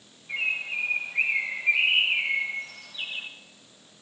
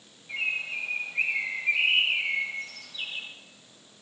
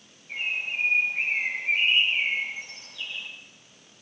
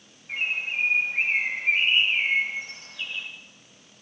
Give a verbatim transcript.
(no speech)